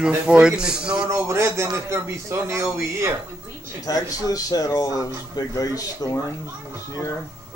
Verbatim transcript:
It's snowing over there, then it's going to be sunny over here. Texas had all those big ice storms this year.